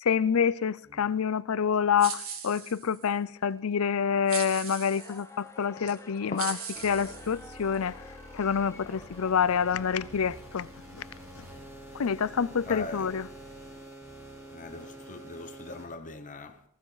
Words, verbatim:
Se invece scambia una parola o è più propensa a dire magari cosa ha fatto la sera prima, si crea la situazione, secondo me potresti provare ad andare diretto. Quindi tasta un po' il territorio. Eh, devo, stu- devo studiarmela bene, eh.